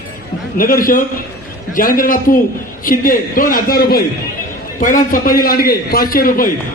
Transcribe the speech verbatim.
नगरसेवक जयेंद्र बापू शिंदे दोन हजार रुपये, पैलवान सपाजी लांडगे पाचशे रुपये.